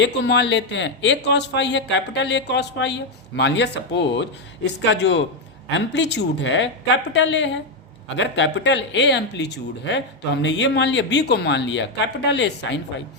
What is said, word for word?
ए को मान लेते हैं ए कॉस फाई है, कैपिटल ए कॉस फाई है। मान लिया सपोज इसका जो एम्पलीट्यूड है कैपिटल ए है, अगर कैपिटल ए एम्पलीट्यूड है तो हमने ये मान लिया, बी को मान लिया कैपिटल ए साइन फाई।